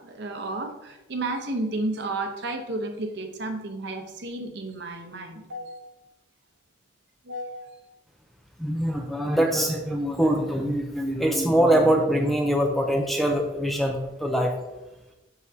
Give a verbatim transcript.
uh, or imagine things or try to replicate something I have seen in my mind. That's cool too. It's more about bringing your potential vision to life.